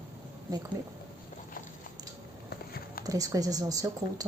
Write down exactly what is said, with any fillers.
Vem comigo. Três coisas vão ser ocultas